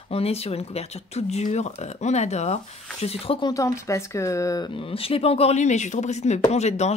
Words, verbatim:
On est sur une couverture toute dure, euh, on adore. Je suis trop contente parce que je ne l'ai pas encore lu, mais je suis trop pressée de me plonger dedans.